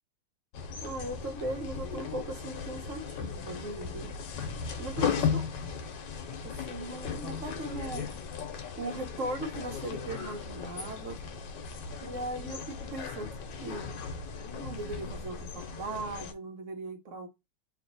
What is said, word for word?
Não, eu tô bem, mas eu tô um pouco assim pensativa, sabe? Não tô, assim, não tá tendo um retorno financeiro que eu imaginava. E aí eu fico pensando que eu não deveria fazer outra faculdade, eu não deveria ir para